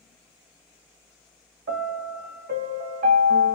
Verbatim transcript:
(no speech)